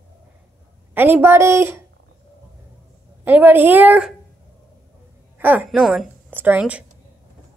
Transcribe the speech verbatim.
Anybody? Anybody here? Huh, no one. Strange.